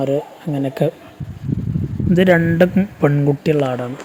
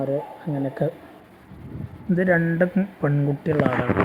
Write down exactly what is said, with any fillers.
അങ്ങനെയൊക്കെ. ഇത് രണ്ടും പെൺകുട്ടിയുള്ള ആടാണ്.